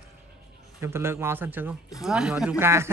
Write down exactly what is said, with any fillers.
nhưng ta lợn mau sân chừng không? Nhọn chung ca.